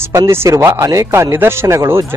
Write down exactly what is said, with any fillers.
ಸ್ಪಂದಿಸಿರುವ ಅನೇಕ ನಿದರ್ಶನಗಳು